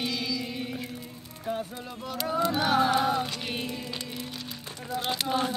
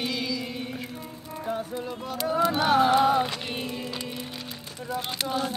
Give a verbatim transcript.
কাজল বড় নাকি রক্ত